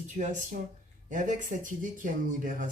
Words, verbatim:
situation et avec cette idée qu'il y a une libération.